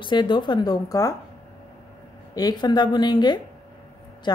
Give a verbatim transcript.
से दो फंदों का एक फंदा बुनेंगे,